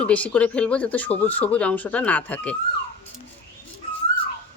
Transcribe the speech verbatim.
একটু বেশি করে ফেলবো যাতে সবুজ সবুজ অংশটা না থাকে।